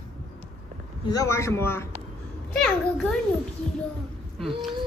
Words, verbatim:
你在玩什么啊？这两个更牛逼了。嗯。